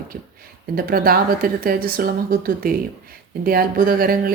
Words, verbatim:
നിന്റെ പ്രതാപത്തിന് തേജസ്സുള്ള മഹത്വത്തെയും നിന്റെ അത്ഭുതകരങ്ങളിൽ